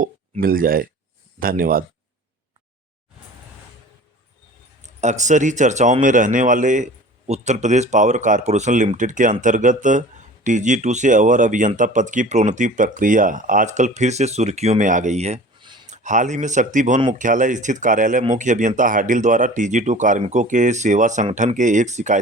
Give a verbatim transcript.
मिल जाए। धन्यवाद। अक्सर ही चर्चाओं में रहने वाले Uttar Pradesh power corporation limited के अंतर्गत टी जी टू से अवर अभियंता पद की प्रोन्नति प्रक्रिया आजकल फिर से सुर्खियों में आ गई है। हाल ही में शक्ति भवन मुख्यालय स्थित कार्यालय मुख्य अभियंता हार्डिल द्वारा टी जी टू कार्मिकों के सेवा संगठन के एक शिकायत